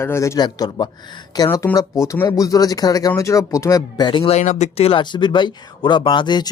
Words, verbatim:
হয়ে গেছিলো একতরফা। কেননা তোমরা প্রথমে বুঝতে পারো যে খেলাটা কেমন হয়েছিল। প্রথমে ব্যাটিং লাইন আপ দেখতে গেলে আরসিবির ভাই ওরা বানাতে